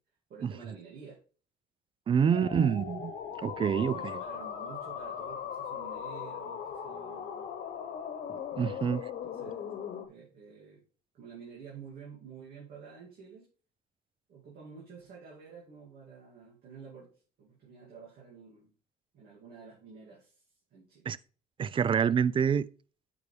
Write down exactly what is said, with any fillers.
por el tema de la minería. Mm, okey, Entonces okey. separaron mucho para todo el proceso minero, qué sé yo. Ujú. Entonces, eh, eh, como la minería es muy bien, muy bien pagada en Chile, ocupan mucho esa carrera como para tener la opor- oportunidad de trabajar en, en alguna de las mineras en Chile. Es es que realmente